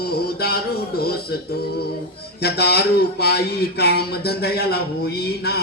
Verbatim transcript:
दारू ढोसतो, ह्या दारू पायी काम धंद्याला होईना.